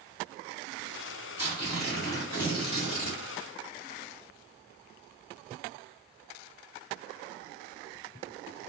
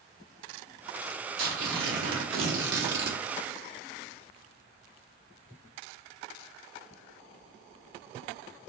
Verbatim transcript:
(no speech)